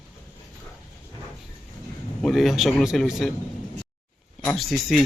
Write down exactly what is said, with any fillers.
ওই যে হাঁসাগুলো সেল হয়েছে আর সিসি